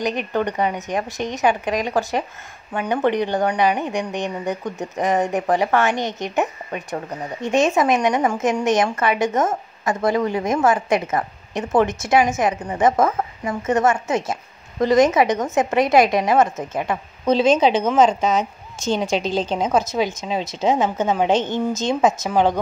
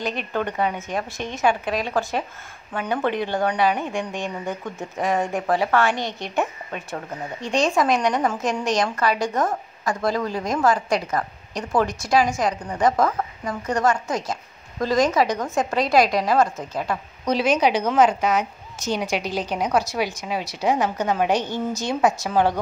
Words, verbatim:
ഇതിലേക്ക് ഇട്ട് കൊടുക്കുകയാണ് ചെയ്യുക. പക്ഷേ ഈ ശർക്കരയിൽ കുറച്ച് മണ്ണും പൊടിയുള്ളതുകൊണ്ടാണ് ഇതെന്ത് ചെയ്യുന്നത്, കുതിർ ഇതേപോലെ പാനിയാക്കിയിട്ട് ഒഴിച്ചു കൊടുക്കുന്നത്. ഇതേ സമയം തന്നെ നമുക്ക് എന്ത് ചെയ്യാം, കടുക് അതുപോലെ ഉലുവയും വറുത്തെടുക്കാം. ഇത് പൊടിച്ചിട്ടാണ് ചേർക്കുന്നത്, അപ്പോൾ നമുക്കിത് വറുത്ത് വയ്ക്കാം. ഉലുവയും കടുകും സെപ്പറേറ്റ് ആയിട്ട് തന്നെ വറുത്ത് വയ്ക്കാം കേട്ടോ. ഉലുവയും കടുകും വറുത്ത ആ ചീനച്ചട്ടിയിലേക്ക് തന്നെ കുറച്ച് വെളിച്ചെണ്ണ ഒഴിച്ചിട്ട് നമുക്ക് നമ്മുടെ ഇഞ്ചിയും പച്ചമുളകും